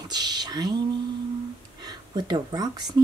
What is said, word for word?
It's shining with the rocks near